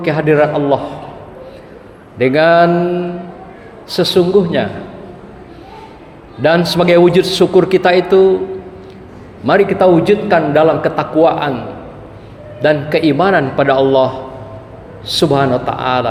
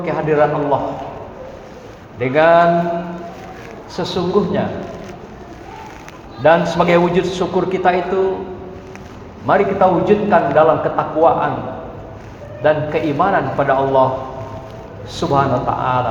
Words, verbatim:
kehadiran Allah dengan sesungguhnya, dan sebagai wujud syukur kita itu, mari kita wujudkan dalam ketakwaan dan keimanan pada Allah Subhanahu wa ta'ala.